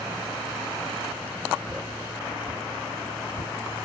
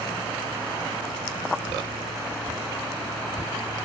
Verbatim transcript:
(no speech)